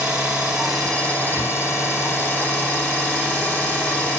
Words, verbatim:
(no speech)